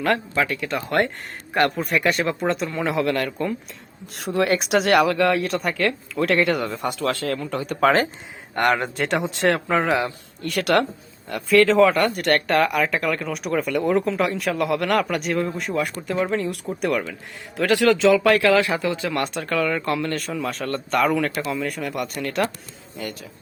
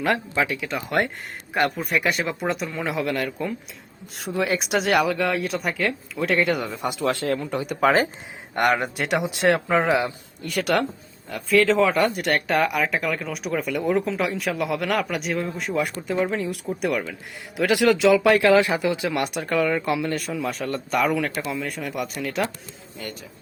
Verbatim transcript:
না, বাটিক এটা হয় পুরো ফ্যাকাশে বা পুরাতন মনে হবে না এরকম, শুধু এক্সট্রা যে আলগা ইয়েটা থাকে ওইটা কেটে যাবে ফার্স্ট ওয়াশে, এমনটা হতে পারে। আর যেটা হচ্ছে আপনার ইসেটা ফেড হওয়াটা, যেটা একটা আরেকটা কালারকে নষ্ট করে ফেলে, ওরকমটা ইনশাল্লাহ হবে না, আপনারা যেভাবে খুশি ওয়াশ করতে পারবেন, ইউজ করতে পারবেন। তো এটা ছিল জলপাই কালার, সাথে হচ্ছে মাস্টার কালারের কম্বিনেশন, মাশাআল্লাহ দারুণ একটা কম্বিনেশনে পাচ্ছেন এটা, এই যে